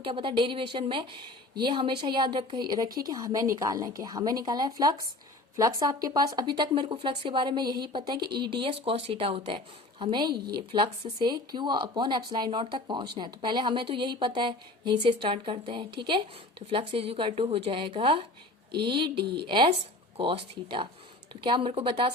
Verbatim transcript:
क्या पता डेरिवेशन में ये हमेशा याद रखिए कि हमें निकालना है कि हमें निकालना है फ्लक्स। फ्लक्स आपके पास अभी तक मेरे को फ्लक्स के बारे में यही पता है कि E D S cos theta होता है। हमें ये फ्लक्स से क्यू अपॉन एप्सिलॉन नॉट तक पहुंचना है, तो पहले हमें तो यही पता है, यहीं से स्टार्ट करते हैं। ठीक है, तो फ्लक्स इज इक्वल टू हो जाएगा E D S cos theta. तो क्या मेरे को बता